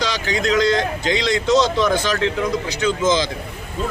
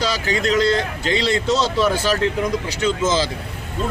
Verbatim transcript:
ಕೈದಿಗಳಿಗೆ ಜೈಲು ಇತ್ತೋ ಅಥವಾ ರೆಸಾರ್ಟ್ ಇತ್ತೋ ಅನ್ನೋದು ಪ್ರಶ್ನೆ ಉದ್ಭವ ಆಗಿದೆ.